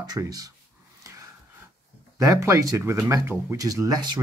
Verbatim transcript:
batteries. They're plated with a metal which is less